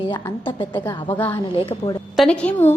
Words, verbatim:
మీద అంత పెద్దగా అవగాహన లేకపోవడం, తనకేమో